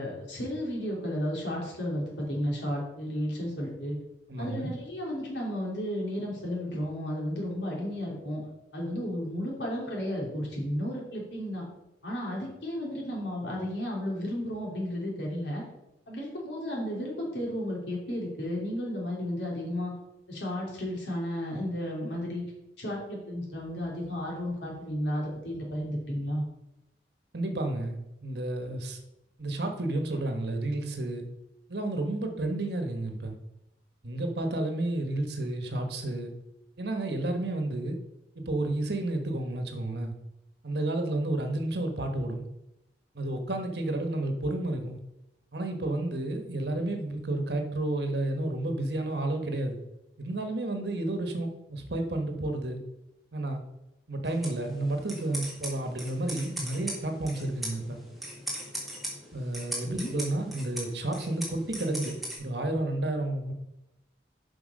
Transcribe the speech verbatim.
சிறு வீடியோக்கள் அதாவது ஷார்ட்ஸ்ல வந்து பார்த்தீங்கன்னா, ஷார்ட், ரீல்ஸ்ன்னு சொல்லிட்டு அதில ஆமாங்க. நெறைய வந்துட்டு நம்ம வந்து நேரம் செலவிடுறோம். அது வந்து ரொம்ப அடிமையா இருக்கோம். அது வந்து ஒரு முழு படம் கிடையாது. ஒரு சின்ன ஒரு கிளிப்பிங் தான். ஆனா, அதுக்கே வந்துட்டு நம்ம அத ஏன் அவ்வளோ விரும்புறோம் அப்படிங்கிறதே தெரியல. அப்படி இருக்கும்போது அந்த விருப்பம் தேர்வு உங்களுக்கு எப்படி இருக்கு? நீங்களும் இந்த மாதிரி வந்து அதிகமா ஷார்ட்ஸ், ரீல்ஸான இந்த மாதிரி ஷார்ட் கிளிப்பிங்ஸ்ல வந்து அதிக ஆர்வம் காட்டுவீங்களா? அத பத்தி என்ட்ட பகிர்ந்துக்கிறீங்களா? கண்டிப்பாங்க. இந்த ஸ் இந்த ஷார்ட் வீடியோன்னு சொல்றாங்கல்ல, ரீல்ஸு இதெல்லாம் வந்து ரொம்ப ட்ரெண்டிங்கா இருக்குங்க இப்ப. எங்க பார்த்தாலுமே ரீல்ஸு, ஷார்ட்ஸு ஏன்னாங்க எல்லாருமே வந்து இப்போ ஒரு இசைன்னு எடுத்துக்கோங்கன்னு வச்சுக்கோங்களேன். அந்த காலத்தில வந்து ஒரு ஐந்து நிமிஷம் ஒரு பாட்டு ஓடும். அது உட்காந்து கேட்கிற அளவுக்கு நம்மளுக்கு பொறுமை இருக்கும். ஆனா, இப்ப வந்து எல்லாருமே ஒரு கலெக்டரோ இல்ல ஏதோ ரொம்ப பிஸியான ஆளோ கிடையாது. இருந்தாலுமே வந்து ஏதோ ஒரு விஷயம் ஸ்வைப் பண்ணிட்டு போறது. வேணாம் நம்ம டைம் இல்ல. நம்ம அடுத்தது போலாம் அப்படிங்கிற மாரி நெறைய பிளாட்ஃபார்ம்ஸ் இருக்குங்க இப்ப. அ எப்படி சொல்றதுன்னா, இந்த ஷார்ட்ஸ் வந்து கொட்டி கிடக்குது. ஒரு ஆயிரம், இரண்டாயிரம்